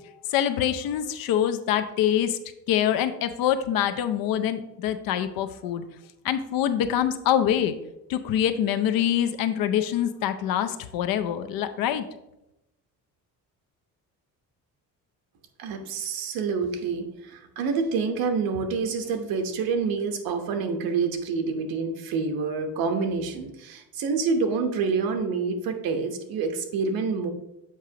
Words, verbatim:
Celebrations shows that taste, care, and effort matter more than the type of food. And food becomes a way to create memories and traditions that last forever, li- right? Absolutely. Another thing I've noticed is that vegetarian meals often encourage creativity in flavor combination. Since you don't rely on meat for taste, you experiment more